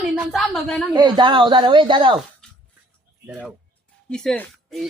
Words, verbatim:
নাম চাম না জানা এই দাঁড়াও দাঁড়াও এই দাঁড়াও দাঁড়াও কিসে এই